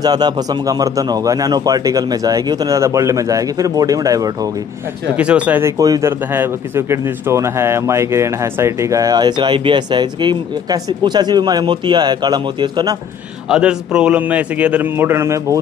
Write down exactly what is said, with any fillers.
ज़्यादा भस्म का मर्दन होगा, नैनो पार्टिकल में जाएगी, उतने ज़्यादा ब्लड में जाएगी, फिर बॉडी में डाइवर्ट होगी। अच्छा। तो किसी को ऐसे कोई दर्द है, किसी को किडनी स्टोन है, माइग्रेन है, साइटिका है, ऐसे आई बी एस है, इसकी कैसी कुछ ऐसी बीमारी, मोतिया है, काला मोतिया, उसका ना अदर्स प्रॉब्लम में, ऐसे कि अदर मॉडर्न में बहुत